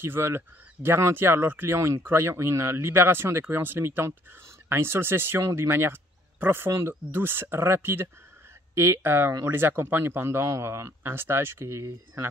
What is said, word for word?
qui veulent garantir à leurs clients une, une libération des croyances limitantes à une seule session d'une manière profonde, douce, rapide. Et euh, on les accompagne pendant euh, un stage qui est